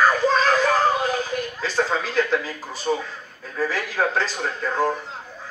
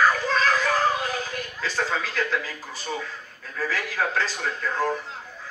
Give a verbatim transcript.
Esta familia también cruzó. El bebé iba preso del terror.